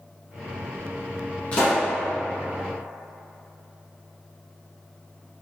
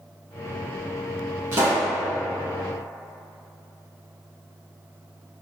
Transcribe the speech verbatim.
(no speech)